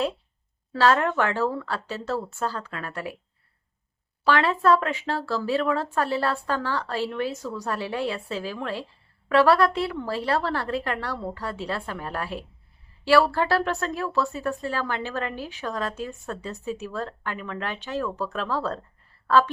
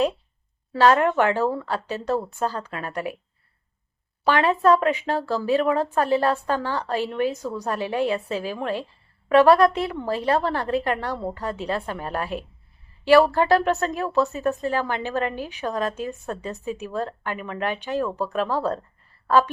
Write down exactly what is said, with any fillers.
नारळ वाढवून अत्यंत उत्साहात करण्यात आले। पाण्याचा प्रश्न गंभीर बनत चाललेला असताना ऐनवेळी सुरू झालेल्या या सेवेमुळे प्रभागातील महिला व नागरिकांना मोठा दिलासा मिळाला आहे। या उद्घाटन प्रसंगी उपस्थित असलेल्या मान्यवरांनी शहरातील सद्यस्थितीवर आणि मंडळाच्या या उपक्रमावर